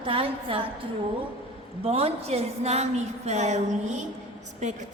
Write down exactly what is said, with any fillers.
tańca tru, bądźcie z nami w pełni spektaklu.